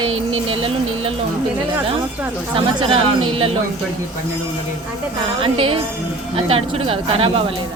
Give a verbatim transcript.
ఇన్ని నెలలు నీళ్ళల్లో ఉంటుంది కదా, సంవత్సరాలు నీళ్ళల్లో ఉంటుంది అంటే ఆ తడుచుడు కాదు, ఖరాబ్ అవ్వలేదు.